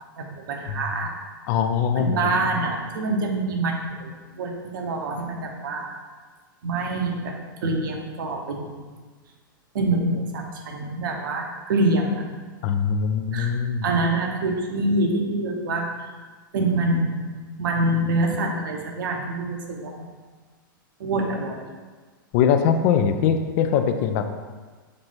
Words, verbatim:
แบบหมูกระทะอ๋อบ้านๆอ่ะที่มันจะมีมันควรที่จะรอให้มันแบบว่าไม่แบบเกรียมกรอบเป็นเป็นเหมือนหมูสามชั้นแบบว่าเกรียมอ่ะอ๋ออันนั้นนะคือที่ที่พี่รู้สึกว่าเป็นมันมันเนื้อสัตว์อะไรสักอย่างที่รู้สึกว่าโคตรอร่อยอุ้ยแล้วถ้าพูดอย่างนี้พี่พี่เคยไปกินแบบ